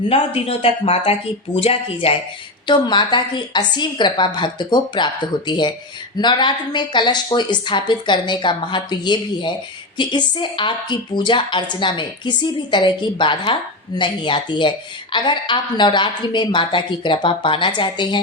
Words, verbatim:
नौ दिनों तक माता की पूजा की जाए तो माता की असीम कृपा भक्त को प्राप्त होती है। नवरात्र में कलश को स्थापित करने का महत्व ये भी है कि इससे आपकी पूजा अर्चना में किसी भी तरह की बाधा नहीं आती है। अगर आप नवरात्रि में माता की कृपा पाना चाहते हैं